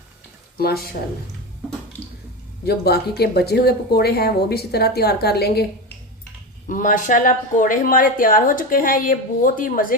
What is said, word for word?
माशाल्लाह। जो बाकी के बचे हुए पकोड़े हैं वो भी इसी तरह तैयार कर लेंगे। माशाल्लाह पकोड़े हमारे तैयार हो चुके हैं। ये बहुत ही मजे